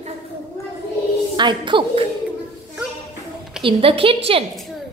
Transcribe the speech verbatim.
I cook in the kitchen.